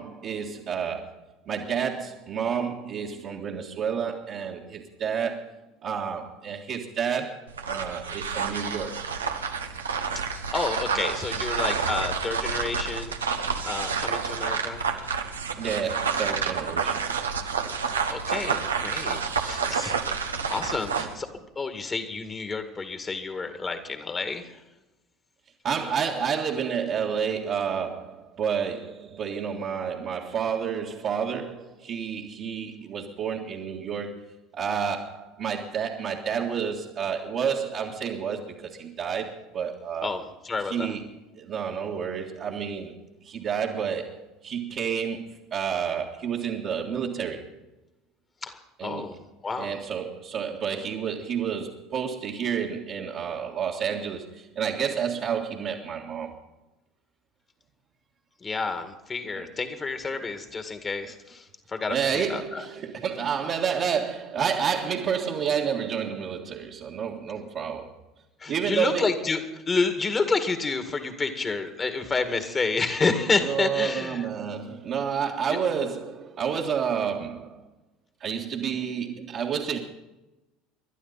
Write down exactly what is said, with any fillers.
is uh, my dad's mom is from Venezuela, and his dad uh, and his dad uh, is from New York. Oh, okay. So you're like uh, third generation uh, coming to America? Yeah, third generation. Okay, great. Awesome. So, oh, you say you New York, but you say you were like in L A? I'm, I I live in L A, uh, but but you know my my father's father he he was born in New York. Uh, my dad my dad was uh, was I'm saying was because he died, but uh, oh sorry about he, that. No, no worries. I mean he died, but he came. Uh, he was in the military. And, oh wow! And so so but he was he was posted here in in uh, Los Angeles. And I guess that's how he met my mom. Yeah, figure. Thank you for your service, just in case. Forgot about that. Nah, man, that, that I, I, me personally, I never joined the military, so no, no problem. Even you look they, like do. You look like you do for your picture, if I may say. no, man. No, I, I was, I was, um, I used to be, I was a